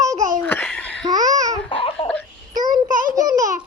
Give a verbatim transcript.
થઈ ગયું. હા તું થઈ ગયું ને.